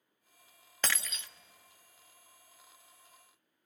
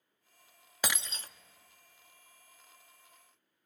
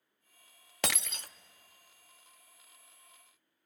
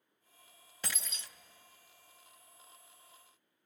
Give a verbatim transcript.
(no speech)